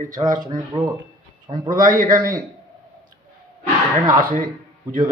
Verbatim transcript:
এছাড়া সমগ্র সম্প্রদায় এখানে এখানে আসে পুজো